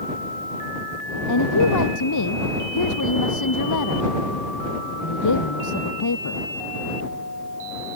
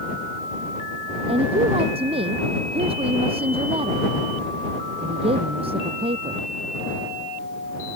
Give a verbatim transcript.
And if you write to me, here's where you must send your letter. And he gave him a slip of paper.